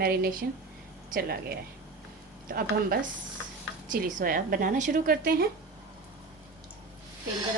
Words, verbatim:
Marination चला गया है। तो अब हम बस चिली सोया बनाना शुरू करते हैं।